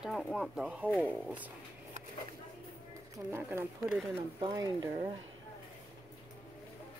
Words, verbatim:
don't want the holes. I'm not going to put it in a binder.